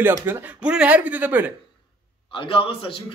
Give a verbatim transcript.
yapıyorlar. Bunun her videoda böyle. Aga ama saçım